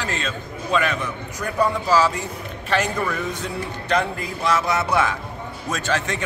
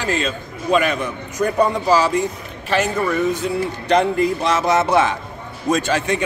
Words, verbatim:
me a whatever, trip on the Barbie, kangaroos and Dundee, blah, blah, blah. Which I think